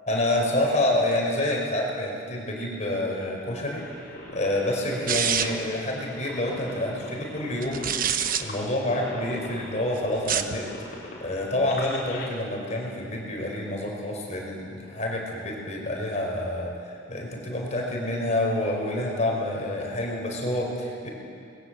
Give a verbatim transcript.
انا صراحه يعني زيك ساعات كتير بجيب آه، كشري. آه، بس يعني لحد كبير لو انت هتشتري كل يوم الموضوع معاك بيقفل، اللي هو خلاص انا زهقت. آه، طبعا زي ما انت قلت لما بتعمل في البيت بيبقى ليه مذاق خاص، لان حاجه في البيت بيبقى ليها، انت بتبقى متاكد منها و- ولها طعم آه، حلو. بس هو